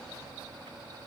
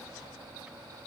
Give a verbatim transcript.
(no speech)